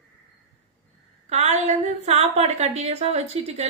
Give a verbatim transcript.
காலையில இருந்து சாப்பாடு கண்டினியூஸா வச்சுட்டு